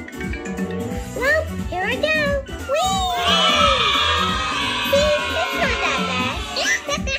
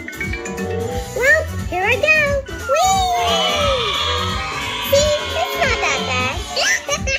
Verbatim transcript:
Well, here I go. Whee! See, it's not that bad.